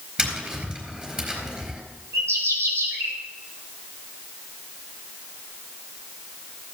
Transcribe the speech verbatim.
(no speech)